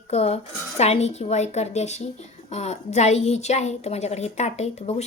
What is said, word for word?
एक चाळणी किंवा एक अर्धी अशी जाळी घ्यायची आहे. तर माझ्याकडे हे ताट आहे, तर बघू